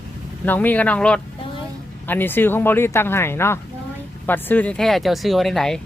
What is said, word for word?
น้องมีกับน้องรถอันนี้ซื้อของบอลี่ตั้งให้เนาะบัดซื้อแท้ๆเจ้าซื้อไว้ในไหน